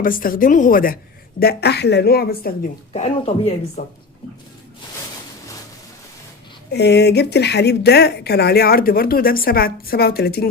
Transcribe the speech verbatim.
بستخدمه هو ده ده احلى نوع بستخدمه كأنه طبيعي بالظبط. آه جبت الحليب ده كان عليه عرض برضو، ده بسبعة سبعة وتلاتين